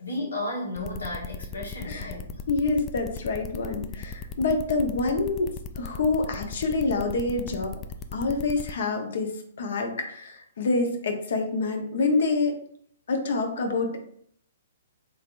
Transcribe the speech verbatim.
We all know that expression, right? Yes, that's right one. But the ones who actually love their job always have this spark, this excitement when they uh, talk about